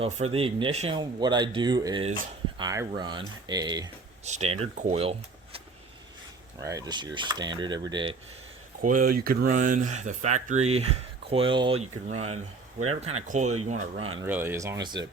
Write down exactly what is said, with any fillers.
So for the ignition, what I do is I run a standard coil, right? Just your standard everyday coil. You could run the factory coil, you could run whatever kind of coil you want to run, really, as long as it